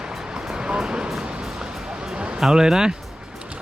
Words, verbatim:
เอาเลยนะ